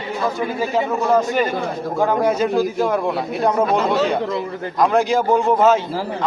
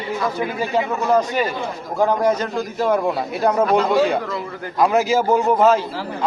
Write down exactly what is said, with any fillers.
নির্বাচনী যে কেন্দ্রগুলো আছে ওখানে আমরা এজেন্টও দিতে পারবো না, এটা আমরা বলবো গিয়া আমরা গিয়া বলবো ভাই